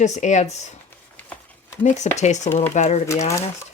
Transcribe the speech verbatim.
Just adds, makes the taste a little better, to be honest.